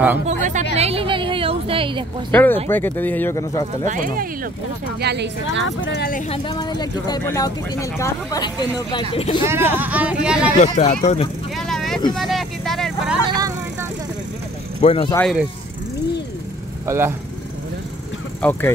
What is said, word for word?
Póngase a Playlist, le dije yo a usted y después... Pero después que te dije yo que no usabas teléfono. Y lo puse, ya le hice caso. Pero la Alejandra más le quita el volado que tiene el carro para que no pase. Pero a la vez... Los peatones. Y a la vez se van a quitar el brazo, entonces. Buenos Aires. Mil. Hola. Ok.